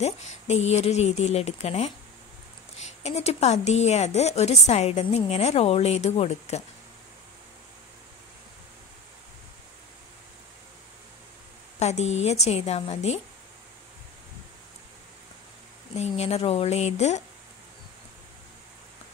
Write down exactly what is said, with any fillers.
ചെയ്ത് ഈ ഒരു രീതിയിൽ എടുക്കണേ. എന്നിട്ട് പതിയെ അത് ഒരു സൈഡിൽ നിന്ന് ഇങ്ങനെ റോൾ ചെയ്ത് കൊടുക്കുക. പതിയെ ചെയ്താൽ മതി. ഇങ്ങനെ റോൾ ചെയ്ത്